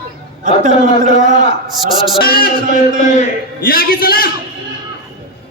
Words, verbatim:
आता मात्र या की चला